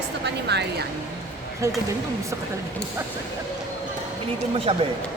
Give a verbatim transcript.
Gusto ka ni Marian. Kaya ka ganito, gusto ka talaga. Pilitin mo siya, be.